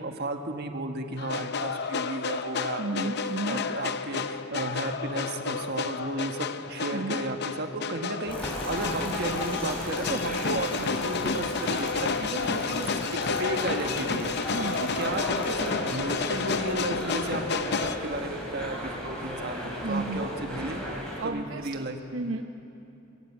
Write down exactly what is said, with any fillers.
फालतू में ही बोल दे कि हाँ मेरे पास ये भी है वो है, आपके हैप्पीनेस सॉरी वो ये सब शेयर करें आपके साथ। तो कहीं ना कहीं अगर हम जेन्युइन बात करें तो फेक आइडेंटिटी क्या है, जैसे आपने के बारे में बताया कि इंसान तो आप क्या उनसे मिले कभी रियल लाइफ में?